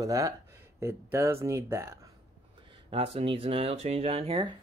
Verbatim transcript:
For that, it does need that. It also needs an oil change on here.